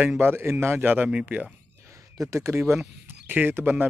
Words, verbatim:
time ਬਾਅਦ ਇੰਨਾ ਜ਼ਿਆਦਾ ਮੀਂਹ ਪਿਆ ਤੇ ਤਕਰੀਬਨ ਖੇਤ ਬੰਨਾ